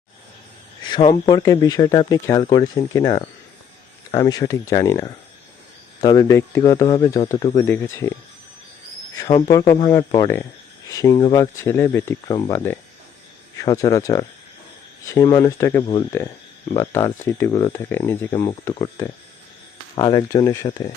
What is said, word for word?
সম্পর্কে বিষয়টা আপনি খেয়াল করেছেন কি না আমি সঠিক জানি না, তবে ব্যক্তিগতভাবে যতটুকু দেখেছি সম্পর্ক ভাঙার পরে সিংহভাগ ছেলে ব্যতিক্রম বাদে সচরাচর সেই মানুষটাকে ভুলতে বা তার স্মৃতিগুলো থেকে নিজেকে মুক্ত করতে আরেকজনের সাথে